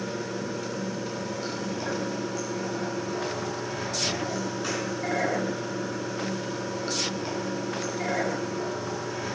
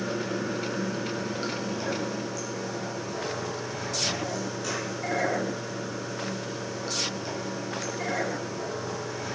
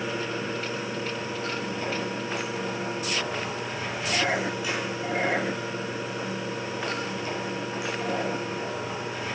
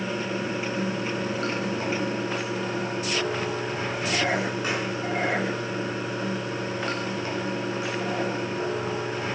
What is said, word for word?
(no speech)